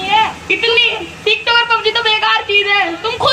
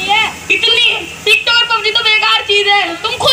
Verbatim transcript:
कितनी टिकटॉक और पबजी तो बेकार चीज है, तुम खुद